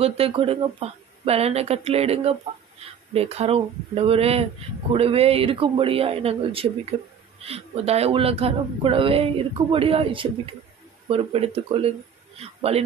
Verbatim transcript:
சுகத்தை கொடுங்கப்பா, பலனை கட்டளையிடுங்கப்பா. உடைய கரம் ஆண்டவரே கூடவே இருக்கும்படியாய் நாங்கள் ஜெபிக்கிறோம். தயவுள்ள கரம் கூடவே இருக்கும்படியாய் ஜெபிக்கிறோம். பொறுப்பெடுத்துக் கொள்ளுங்க. வழி